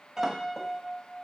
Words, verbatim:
(no speech)